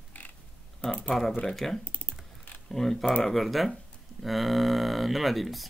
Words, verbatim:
Ha, paragrafga. Paragrafda nima deymiz?